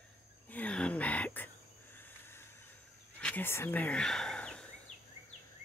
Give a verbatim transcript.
Yeah, I'm back. I guess I better